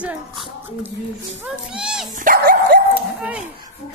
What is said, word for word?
Mon Dieu. Mon fils.